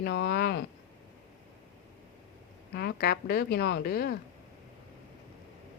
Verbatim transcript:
พี่น้องเอากลับเด้อพี่น้องเด้อ